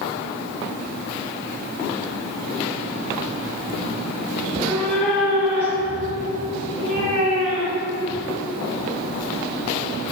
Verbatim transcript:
(no speech)